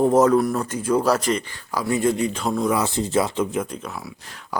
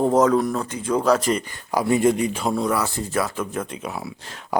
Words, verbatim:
প্রবল উন্নতি যোগ আছে আপনি যদি ধনু রাশির জাতক জাতিকা হন।